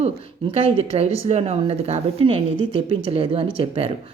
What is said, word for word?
ఇంకా ఇది ట్రయల్స్లోనే ఉన్నది కాబట్టి నేను ఇది తెప్పించలేదు అని చెప్పారు.